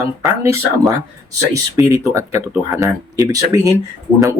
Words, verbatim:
ang pangisama sa espiritu at katotohanan. Ibig sabihin, unang